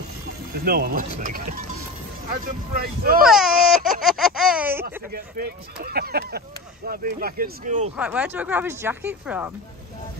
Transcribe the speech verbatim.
There's no one listening. Adam Fraser. Hey! Has to get picked. Like being back at school. Right, where do I grab his jacket from?